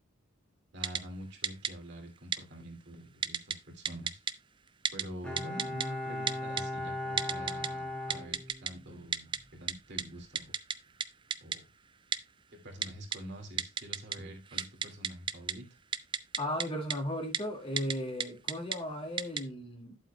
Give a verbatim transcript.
Da, da mucho de qué hablar el comportamiento de, de estas personas. Pero bueno, una pregunta así ya como para, para ver qué tanto, qué tanto te gusta o, o qué personajes conoces. Quiero saber cuál es tu personaje favorito. Ah, mi personaje favorito, eh, ¿cómo se llamaba el?